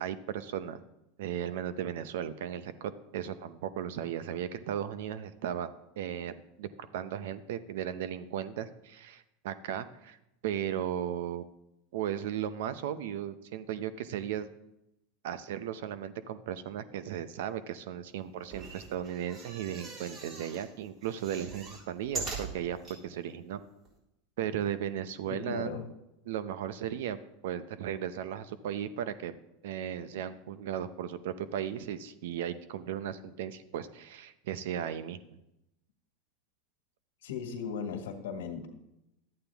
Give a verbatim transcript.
hay personas, eh, al menos de Venezuela, que en el SECOT, eso tampoco lo sabía. Sabía que Estados Unidos estaba eh, deportando gente que eran delincuentes acá, pero pues lo más obvio, siento yo que sería hacerlo solamente con personas que se sabe que son cien por ciento estadounidenses y delincuentes de allá, incluso de las mismas pandillas, porque allá fue que se originó. Pero de Sí, Venezuela, claro. lo mejor sería pues regresarlos a su país para que eh, sean juzgados por su propio país y si hay que cumplir una sentencia, pues que sea ahí mismo. Sí, sí, bueno, exactamente.